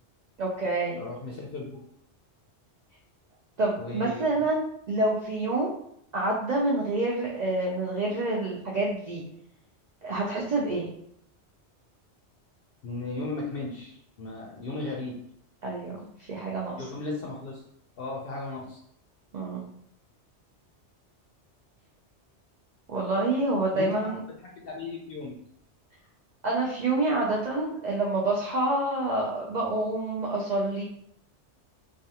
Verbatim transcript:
اوكي. اروح مسافر. طب و مثلا لو في يوم عدى من غير آه، من غير الحاجات دي، هتحس بايه؟ ان يوم ما كملش، ما يوم غريب. ايوه، في حاجه ناقصه. يوم لسه ما خلص. اه، في حاجه ناقص. مم. والله هو انت دايما. بتحبي تعملي ايه في يوم؟ انا في يومي عاده لما بصحى بقوم اصلي،